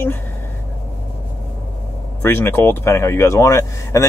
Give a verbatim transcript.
freezing to cold, depending how you guys want it. And then